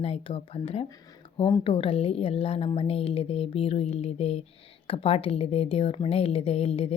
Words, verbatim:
ಏನಾಯಿತು ಅಪ್ಪ ಅಂದರೆ ಹೋಮ್ ಟೂರಲ್ಲಿ ಎಲ್ಲ ನಮ್ಮ ಮನೆ ಇಲ್ಲಿದೆ, ಬೀರು ಇಲ್ಲಿದೆ, ಕಪಾಟ್ ಇಲ್ಲಿದೆ, ದೇವ್ರ ಮನೆ ಇಲ್ಲಿದೆ ಇಲ್ಲಿದೆ